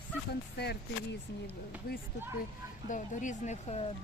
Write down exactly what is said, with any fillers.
Всі концерти різні, виступи до, до різних